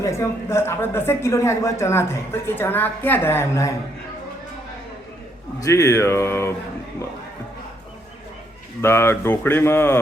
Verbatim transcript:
Maximum આપણે દસેક કિલોની આજુબાજુ ચણા થાય, તો એ ચણા ક્યાં ગયા એમના એમ? જી ઢોકળીમાં